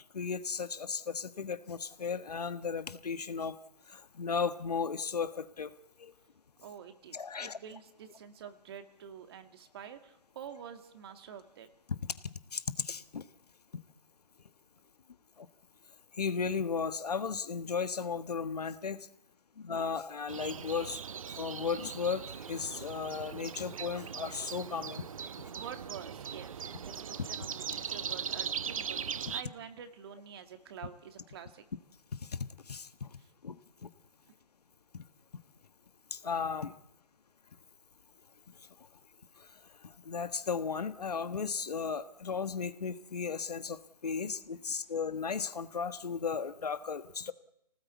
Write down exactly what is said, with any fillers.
creates such a specific atmosphere, and the reputation of Nerve Mo is so effective. Oh, it is. It builds this sense of dread too and despair. Poe was master of that. He really was. I was enjoy some of the romantics, uh, uh, like Words, uh, Wordsworth. His uh, nature poems are so calming. What was, yes, his description of the nature world are beautiful. I wandered lonely as a cloud is a classic. Um, that's the one. I always uh, it always make me feel a sense of peace. It's a nice contrast to the darker stuff.